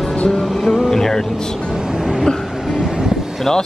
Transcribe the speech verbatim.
Inheritance. It's an awesome